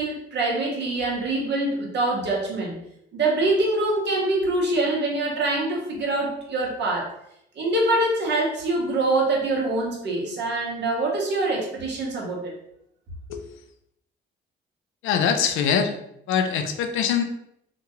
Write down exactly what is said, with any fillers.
privately and rebuild without judgment. The breathing room can be crucial when you are trying to figure out your path. Independence helps you grow at your own space. And uh, what is your expectations about it? Yeah, that's fair. But expectation